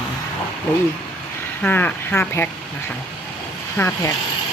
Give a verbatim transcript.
เหลืออีกห้าห้าแพ็คนะคะห้าแพ็ค